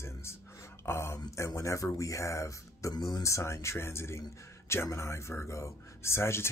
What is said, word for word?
Um, and whenever we have the moon sign transiting Gemini, Virgo, Sagittarius,